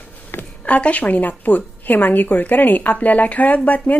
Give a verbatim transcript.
आकाशवाणी नागपूर. हेमांगी कुलकर्णी आपल्याला ठळक बातम्या